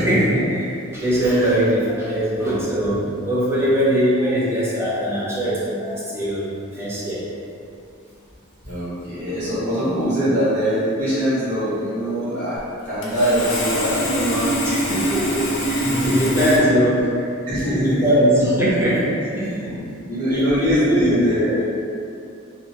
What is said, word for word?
It's encouraging. It's good. So hopefully when the when it gets started, and I'm sure it will still next year. Okay, so but some people will say that uh, the patient love, you know, ah, it can die of it, it can take months. It depends, though. It depends. You know, you know, days days. Uh,